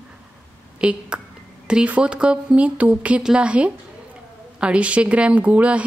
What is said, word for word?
एक three fourth cup मी तूप घेतलं आहे, अडीचशे ग्रॅम गूळ आहे,